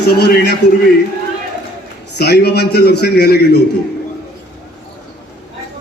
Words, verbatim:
समोर येण्यापूर्वी साईबाबांचं दर्शन घ्यायला गेलो होतो.